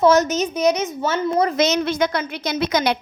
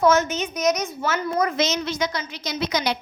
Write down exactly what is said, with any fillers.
solve these, there is one more way in which the country can be connected.